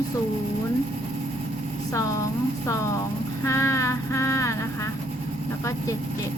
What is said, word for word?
ศูนย์สองสองห้าห้านะคะแล้วก็เจ็ดเจ็ด